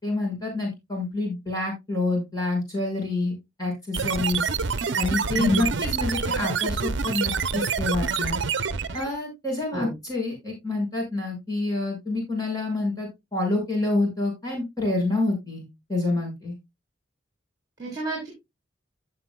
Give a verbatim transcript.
ते म्हणतात ना, की complete black cloth, black jewellery, accessories आणि ते नक्कीच म्हणजे ते आकर्षक पण नक्कीच ते वाटणार. अ, त्याच्या हो. मागचे एक म्हणतात ना, की अ, तुम्ही कुणाला म्हणतात फॉलो केलं होतं, काय प्रेरणा होती त्याच्यामागे? त्याच्यामागची